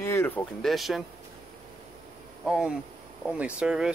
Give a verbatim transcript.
beautiful condition. Um, only service